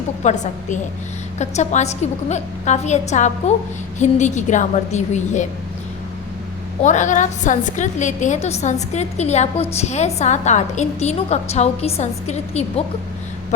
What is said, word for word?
Book पढ़ सकते हैं। कक्षा पाँच की बुक में काफ़ी अच्छा आपको हिंदी की ग्रामर दी हुई है। और अगर आप संस्कृत लेते हैं तो संस्कृत के लिए आपको छः सात आठ इन तीनों कक्षाओं की संस्कृत की बुक